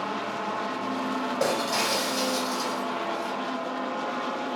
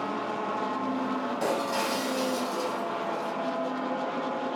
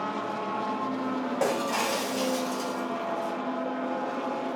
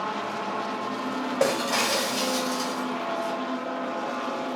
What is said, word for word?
(no speech)